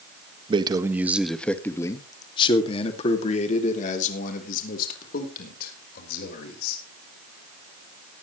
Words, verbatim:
Beethoven used it effectively. Chopin appropriated it as one of his most potent auxiliaries.